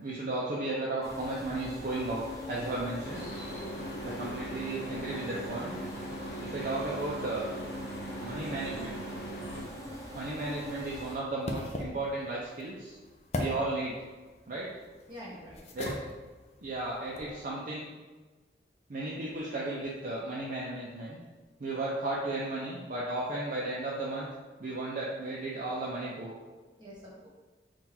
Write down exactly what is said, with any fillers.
we should also be aware of how much money is going out, as well mentioned. I completely agree with that point. If I talk about uh, money management, money management is one of the most important life skills we all need, right? Yeah, right. Right? Yeah, it, it's something many people struggle with uh, money management. We work hard to earn money, but often by the end of the month, we wonder where did all the money go. Yes, of course.